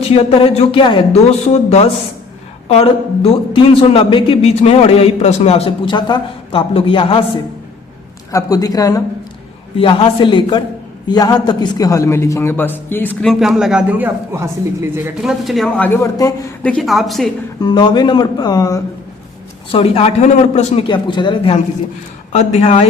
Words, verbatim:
छिहत्तर है जो क्या है दो सौ दस और दो तीन सौ नब्बे के बीच में है, और यही प्रश्न में आपसे पूछा था। तो आप लोग यहाँ से, आपको दिख रहा है ना, यहाँ से लेकर यहाँ तक इसके हल में लिखेंगे, बस ये स्क्रीन पे हम लगा देंगे, आप वहाँ से लिख लीजिएगा, ठीक ना। तो चलिए हम आगे बढ़ते हैं। देखिए आपसे नौवे नंबर सॉरी आठवें नंबर प्रश्न में क्या पूछा जा रहा है, ध्यान दीजिए। अध्याय